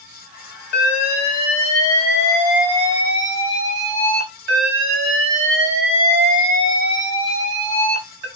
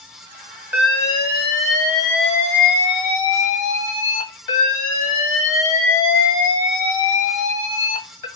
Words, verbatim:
(no speech)